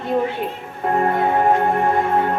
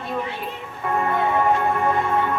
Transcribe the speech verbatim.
You okay?